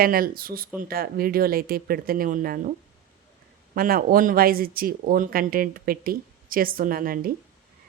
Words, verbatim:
Channel చూసుకుంటా వీడియోలు అయితే పెడుతూనే ఉన్నాను. మన ఓన్ వాయిస్ ఇచ్చి ఓన్ కంటెంట్ పెట్టి చేస్తున్నానండి.